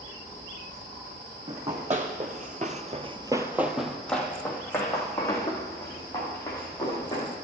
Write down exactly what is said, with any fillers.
(no speech)